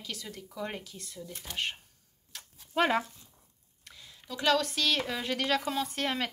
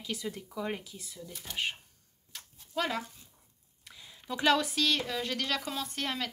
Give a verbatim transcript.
qui se décolle et qui se détache. Voilà. Donc là aussi, euh, j'ai déjà commencé à mettre